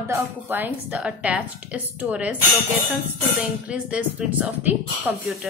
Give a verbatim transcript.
the occupying the attached storage locations to the increase the speeds of the computer.